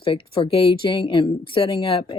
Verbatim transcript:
for gauging and setting up